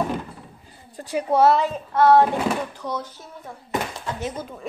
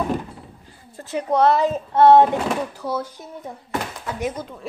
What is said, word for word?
저 제 과의 아 내구도 더 심해졌어. 아 내구도